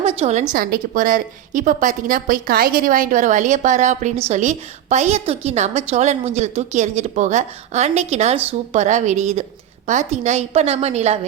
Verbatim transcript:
நம்ம சோழன் சண்டைக்கு போகிறாரு. இப்போ பார்த்தீங்கன்னா போய் காய்கறி வாங்கிட்டு வர வழியை பாரு அப்படின்னு சொல்லி பையை தூக்கி நம்ம சோழன் மூஞ்சில் தூக்கி எறிஞ்சிட்டு போக அன்னைக்கு நாள் சூப்பராக விடியுது. பார்த்தீங்கன்னா இப்போ நம்ம நிலாவை